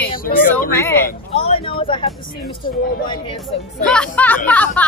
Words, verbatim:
I'm so mad. All I know is I have to see Mister Worldwide Handsome. So.